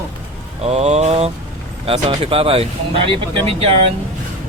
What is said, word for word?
Oo. Oh, nasa na si tatay? Kung nalipat kami dyan,